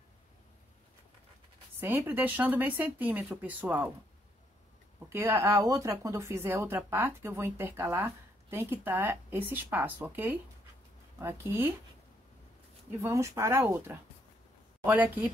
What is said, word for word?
Sempre deixando meio centímetro, pessoal. Porque a, a outra, quando eu fizer a outra parte, que eu vou intercalar, tem que estar esse espaço, ok? Aqui. E vamos para a outra. Olha aqui,